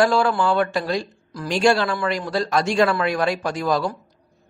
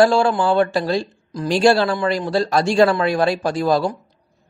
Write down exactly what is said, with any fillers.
கடலோர மாவட்டங்களில் மிக கனமழை முதல் அதி கனமழை வரை பதிவாகும்.